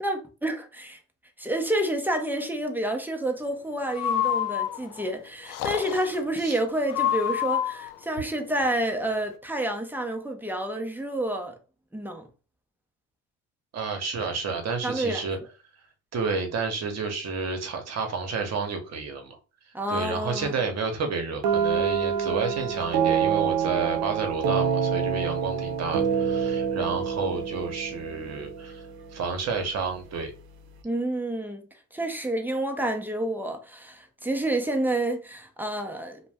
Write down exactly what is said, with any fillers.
那确确实夏天是一个比较适合做户外运动的季节，但是它是不是也会就比如说像是在呃太阳下面会比较的热冷，啊，是啊是啊，但是相对来说。其实对，但是就是擦擦防晒霜就可以了嘛。对，然后现在也哦，没有特别热，可能也紫外线强一点，因为我在巴塞罗那嘛，所以这边阳光挺大的。然后就是防晒霜，对，嗯，确实，因为我感觉我即使现在呃